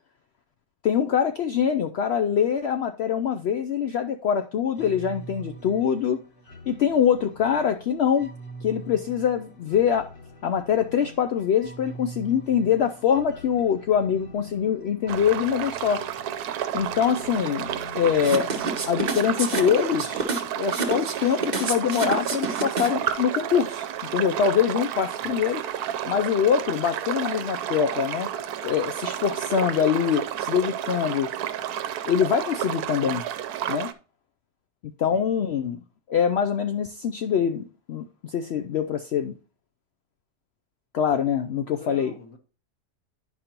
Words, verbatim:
Tem um cara que é gênio, o cara lê a matéria uma vez, ele já decora tudo, ele já entende tudo. E tem um outro cara que não, que ele precisa ver a, a matéria três, quatro vezes para ele conseguir entender da forma que o, que o amigo conseguiu entender de uma vez só. Então, assim, é, a diferença entre eles é só o tempo que vai demorar para eles passarem no concurso, entendeu? Talvez um passe primeiro, mas o outro, batendo na mesma tecla, né? É, se esforçando ali, se dedicando, ele vai conseguir também, né? Então, é mais ou menos nesse sentido aí. Não sei se deu para ser claro, né, no que eu falei.